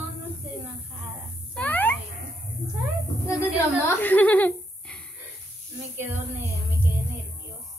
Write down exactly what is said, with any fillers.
No estoy enojada. ¿No te tramó? Me quedo, me quedé nerviosa.